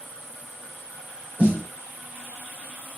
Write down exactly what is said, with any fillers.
(no speech)